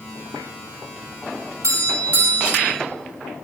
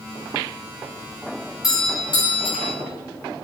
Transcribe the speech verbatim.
(no speech)